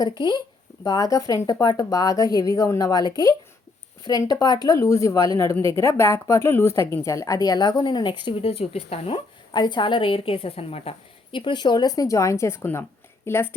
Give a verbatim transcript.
ఒక్కొక్కరికి బాగా front part బాగా హెవీగా ఉన్న వాళ్ళకి ఫ్రంట్ పార్ట్లో లూజ్ ఇవ్వాలి నడుము దగ్గర, బ్యాక్ పార్ట్లో లూజ్ తగ్గించాలి. అది ఎలాగో నేను నెక్స్ట్ వీడియో చూపిస్తాను. అది చాలా రేర్ కేసెస్ అనమాట. ఇప్పుడు షోల్డర్స్ని జాయిన్ చేసుకుందాం. ఇలా